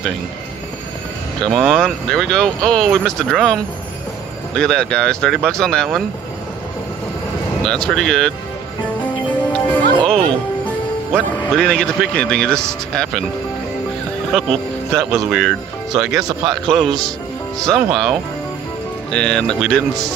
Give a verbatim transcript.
Thing. Come on, there we go. Oh, we missed the drum. Look at that, guys. thirty bucks on that one. That's pretty good. Oh, what? We didn't get to pick anything. It just happened. Oh, that was weird. So I guess the pot closed somehow, and we didn't